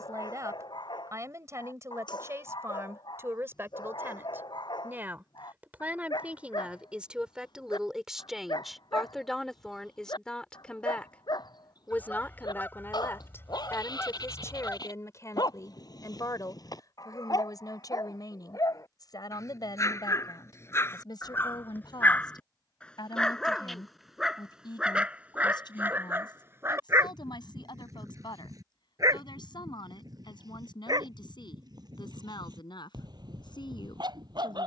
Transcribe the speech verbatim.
laid up, I am intending to let the Chase farm to a respectable tenant. Now, the plan I'm thinking of is to effect a little exchange. Arthur Donnithorne is not come back. Was not come back when I left. Adam took his chair again mechanically, and Bartle, for whom there was no chair remaining, sat on the bed in the background. As Mister Irwin paused, Adam looked at him with eager, questioning eyes. It's seldom I see other folks' butter. Though there's some on it, as one's no need to see, the smell's enough. See you till you